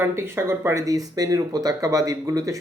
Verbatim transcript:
Atlantic সাগর পাড়ি দিয়ে স্পেনের উপত্যকা বা দ্বীপগুলোতে